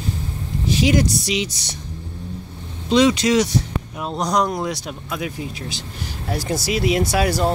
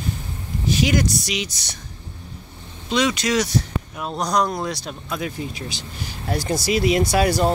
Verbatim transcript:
heated seats, Bluetooth, and a long list of other features. As you can see, the inside is all